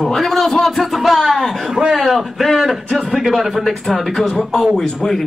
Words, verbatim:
Anyone else want to testify? Well, then just think about it for next time, because we're always waiting.